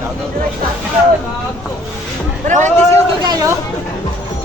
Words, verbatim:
Pero may tissue kayo?